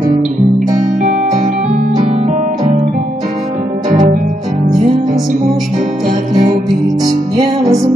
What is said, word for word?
Невозможно так любить, невозможно.